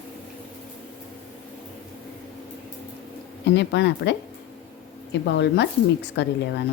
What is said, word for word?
એને પણ આપણે એ બાઉલમાં જ મિક્સ કરી લેવાનું